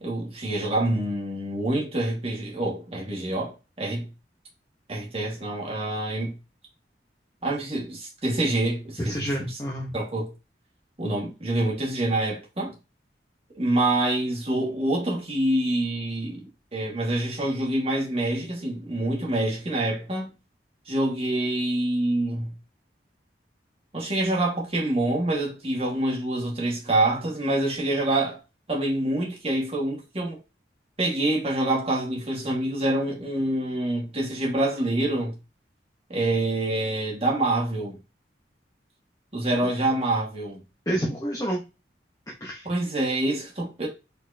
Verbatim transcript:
Eu cheguei a jogar muito R P G, ou R P G, ó, R, RTS não, ah, em- ah, esqueci, T C G, esqueci, T C G. Aham. trocou o nome. Joguei muito T C G na época, mas o, o outro que, é, mas eu já só joguei mais Magic, assim, muito Magic na época. Joguei, não cheguei a jogar Pokémon, mas eu tive algumas duas ou três cartas, mas eu cheguei a jogar também muito, que aí foi um que eu peguei pra jogar por causa de influência dos amigos, era um, um T C G brasileiro, é, da Marvel, dos heróis da Marvel. Esse eu não conheço, não. Pois é, esse que eu tô, eu